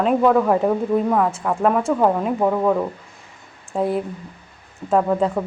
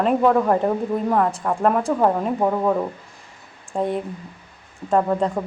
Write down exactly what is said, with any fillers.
অনেক বড় হয়, এটা কিন্তু রুই মাছ, কাতলা মাছও হয় অনেক বড় বড়। তাই তারপর দেখো